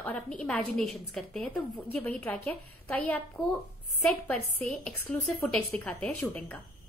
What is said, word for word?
और अपनी इमेजिनेशंस करते हैं, तो ये वही ट्रैक है। तो आइए आपको सेट पर से एक्सक्लूसिव फुटेज दिखाते हैं शूटिंग का।